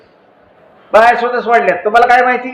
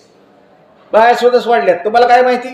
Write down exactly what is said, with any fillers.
बाया सुद्धा सोडल्यात. तुम्हाला काय माहिती